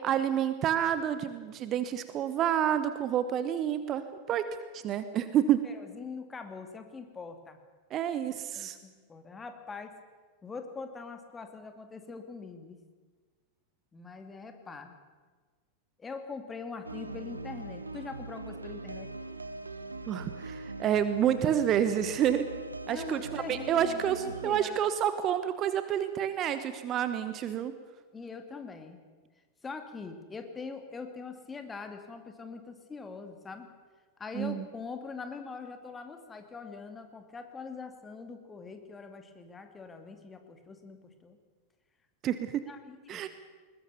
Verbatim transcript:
alimentado, de, de dente escovado, com roupa limpa. Importante, né? Cheirosinho acabou, isso é o que importa. É isso. É o que importa. Rapaz, vou te contar uma situação que aconteceu comigo. Mas é reparo. Eu comprei um artigo pela internet. Tu já comprou alguma coisa pela internet? É, muitas vezes. Acho que ultimamente. Eu acho que eu, eu acho que eu só compro coisa pela internet ultimamente, viu? E eu também. Só que eu tenho, eu tenho ansiedade, eu sou uma pessoa muito ansiosa, sabe? Aí hum. eu compro e na mesma hora eu já tô lá no site olhando a qualquer atualização do correio, que hora vai chegar, que hora vem, se já postou, se não postou.